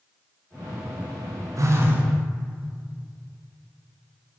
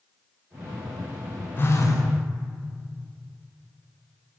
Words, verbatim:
(no speech)